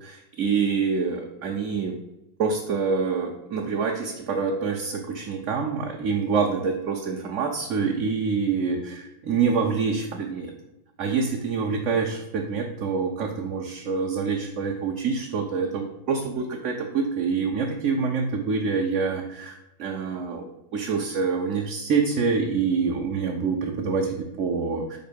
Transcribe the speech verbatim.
И они просто наплевательски порой относятся к ученикам. А им главное дать просто информацию и не вовлечь в предмет. А если ты не вовлекаешь в предмет, то как ты можешь, э, завлечь человека учить что-то? Это просто будет какая-то пытка. И у меня такие моменты были. Я, э, учился в университете, и у меня был преподаватель по